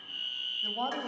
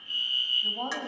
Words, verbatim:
The water